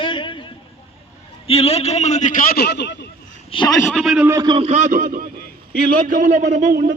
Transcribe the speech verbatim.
ఈ లోకం మనది కాదు, శాశ్వతమైన లోకం కాదు. ఈ లోకంలో మనము ఉన్న